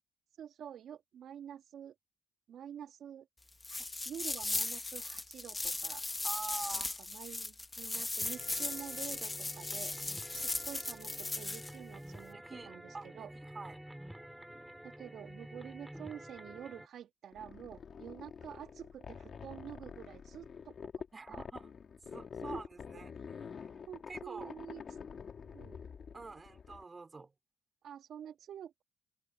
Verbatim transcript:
そうそう、よマイナスマイナス、は夜はマイナスはちどとか、ああ。なんかマイになって、日中もれいどとかで、すっごい寒くて雪にも積もってたんです雪、あ、けど、雪、はい。だけど、登別温泉に夜入ったら、もう夜中暑くて布団脱ぐぐらいずっとポカポカ。そそうなんですね。ほん結構とにつうん、えんと、どうぞ。あ、そんな強く